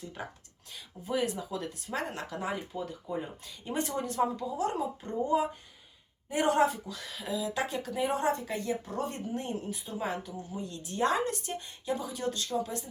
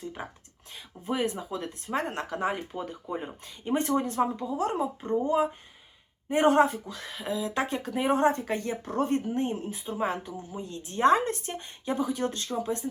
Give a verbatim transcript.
своїй практиці. Ви знаходитесь в мене на каналі Подих кольору. І ми сьогодні з вами поговоримо про нейрографіку. Так як нейрографіка є провідним інструментом в моїй діяльності, я би хотіла трішки вам пояснити,